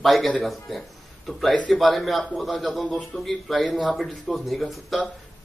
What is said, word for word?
Bye कैसे कर सकते हैं। तो प्राइस के बारे में आपको बताना चाहता हूँ दोस्तों की प्राइस में यहाँ पे डिस्क्लोज नहीं कर सकता,